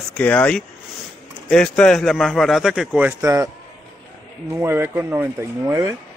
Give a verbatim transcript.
que hay. Esta es la más barata, que cuesta nueve con noventa y nueve.